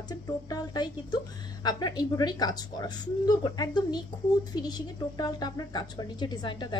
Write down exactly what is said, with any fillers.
টোটালটাই কিন্তু আপনার এমব্রয়ডারি কাজ করা সুন্দর করে একদম নিখুঁত ফিনিশিং এ টোটালটা আপনার কাজ করা। নিচে ডিজাইনটা